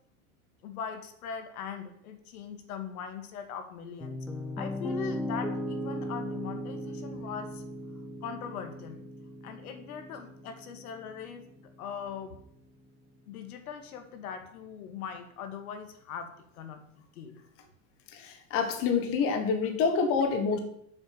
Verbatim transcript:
widespread and it changed the mindset of millions. I feel that even our demonetization was controversial and it did accelerate a digital shift that you might otherwise have taken a decade. Absolutely. And when we talk about emotion,